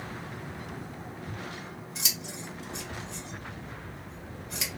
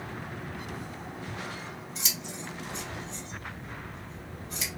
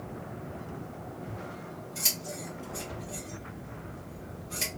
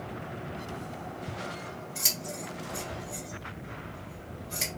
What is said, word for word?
(no speech)